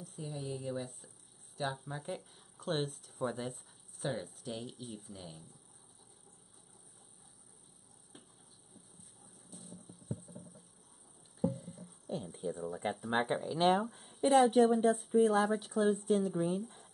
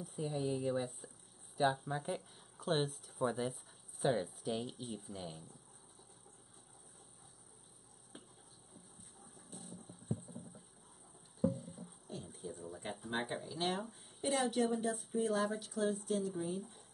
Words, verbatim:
C I A U S stock market closed for this Thursday evening. And here's a look at the market right now. The Dow Jones Industrial Average closed in the green